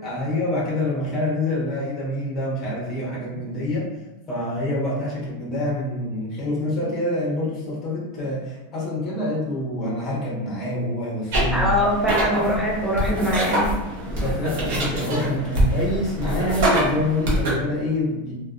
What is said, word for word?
ايوه، بعد كده لما خالد نزل لا ايه ده مين ده ومش عارف ايه وحاجات من دي. فهي وقتها شكت من ده من خاله، وفي نفس الوقت هي يعني برضه استلطفت آه، حسن كده، قالت له انا هركب معاه وهو هيوصلني وبتاع. اه فعلا، وراحت وراحت معايا. بالظبط، لا فكره ان هو كان كويس معاها، وهو بدا ايه